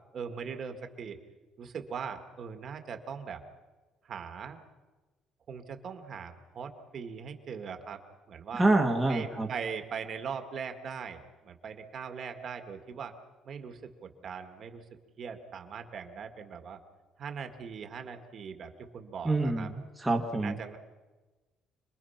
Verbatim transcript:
เออไม่ได้เริ่มสักทีรู้สึกว่าเออน่าจะต้องแบบหาคงจะต้องหาคอร์สฟรีให้เจออะครับเหมือนว่าอาไปๆครับไปไปในรอบแรกได้เหมือนไปในก้าวแรกได้โดยที่ว่าไม่รู้สึกกดดันไม่รู้สึกเครียดสามารถแบ่งได้เป็นแบบว่าห้านาทีห้านาทีแบบที่คุณบออืมกอะครับครับผม เออน่าจะ